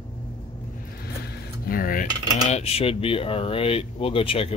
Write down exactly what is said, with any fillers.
Alright, that should be alright. We'll go check it